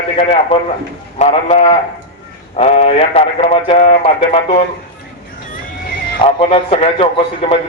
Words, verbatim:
ठिकाणी आपण महाराजांना या कार्यक्रमाच्या माध्यमातून आपणच सगळ्यांच्या उपस्थितीमध्ये